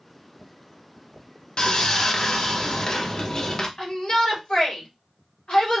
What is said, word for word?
I'm not afraid! I was